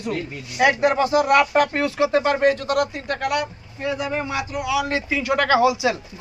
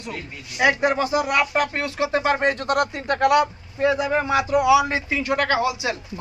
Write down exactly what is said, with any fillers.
এক দেড় বছর রাফ টাফ ইউজ করতে পারবে। এই জুতাটা তিনটা কালার পেয়ে যাবে মাত্র অনলি তিনশো টাকা হোলসেল।